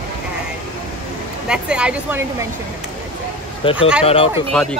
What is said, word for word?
And that's it. I just wanted to mention him. That's it. Special shout out to Khadi